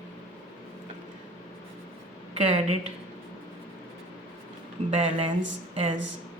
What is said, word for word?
credit balance as